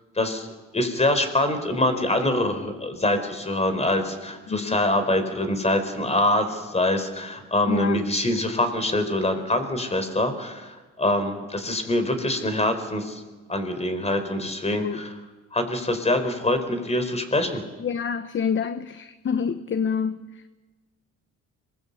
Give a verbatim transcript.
Das ist sehr spannend, immer die andere Seite zu hören als Sozialarbeiterin, sei es 'n Arzt, sei es, ähm, 'ne Ja. medizinische Fachangestellte oder 'ne Krankenschwester. Ähm, das ist mir wirklich 'ne Herzensangelegenheit und deswegen hat mich das sehr gefreut, mit dir zu sprechen. Ja, vielen Dank. Genau.